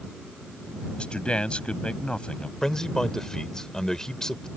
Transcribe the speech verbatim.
Mister Dance could make nothing of it. Frenzied by defeat and their heaps of